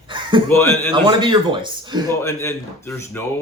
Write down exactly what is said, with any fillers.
Well, and, and I want to be your voice. Well, and, and there's no